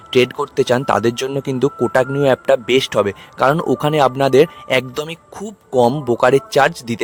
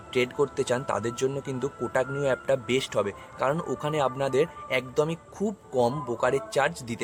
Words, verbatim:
trade করতে চান তাদের জন্য কিন্তু কোটাক নিউ অ্যাপটা বেস্ট হবে, কারণ ওখানে আপনাদের একদমই খুব কম ব্রোকারেজ চার্জ দিতে